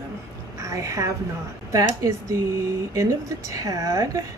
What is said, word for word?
I have not. That is the end of the tag.